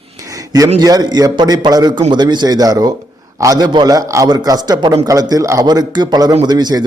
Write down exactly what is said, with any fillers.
எம்ஜிஆர் எப்படி பலருக்கும் உதவி செய்தாரோ அதுபோல அவர் கஷ்டப்படும் காலத்தில் அவருக்கு பலரும் உதவி செய்து